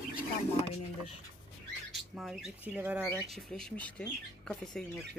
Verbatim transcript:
Tam mavinindir. Mavi cipsiyle beraber çiftleşmişti. Kafese yumurtluyor.